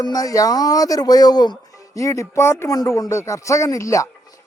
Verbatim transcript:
യാതൊരു ഉപയോഗവും ഈ ഡിപ്പാർട്ട്മെന്റ് കൊണ്ട് കർഷകനില്ല.